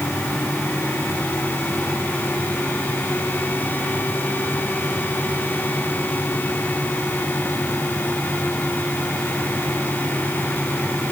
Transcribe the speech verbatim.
(no speech)